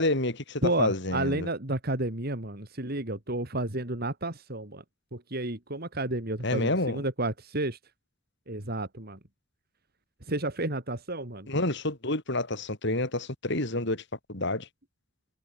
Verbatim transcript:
academia, o que, que você tá Pô, fazendo? além da, da academia, mano, se liga, eu tô fazendo natação, mano. Porque aí, como academia eu tô É fazendo mesmo? segunda, quarta e sexta. Exato, mano. Você já fez natação, mano? Mano, eu sou doido por natação. Treinei natação três anos durante a faculdade.